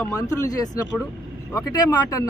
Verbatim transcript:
మంత్రులు చేసినప్పుడు ఒకటే మాట అన్నారు.